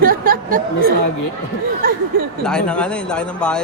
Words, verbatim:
Mas lagi. Laki ng ano, laki ng bahay.